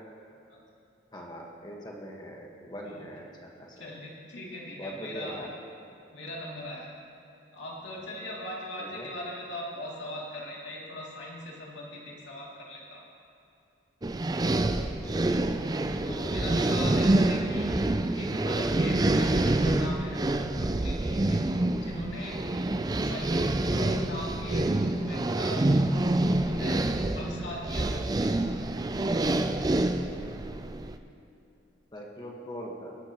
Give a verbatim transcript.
हाँ हाँ, इन सब में वन है अच्छा खासा। चलिए ठीक है ठीक है, बहुत मेरा बढ़िया यार। मेरा नंबर आया। आप तो चलिए, अब राज्य ठीक राज्य के है। बारे में तो आप बहुत सवाल कर रहे हैं, मैं एक थोड़ा साइंस से संबंधित एक सवाल कर लेता हूँ। तो मेरा सवाल ऐसा है कि एक भारतीय वैज्ञानिक का नाम है डॉक्टर वी के सिंह, जिन्होंने साइक्लोट्रॉन नाम के एक मूवमेंट का जो है आविष्कार किया था। साइक्लोट्रॉन का?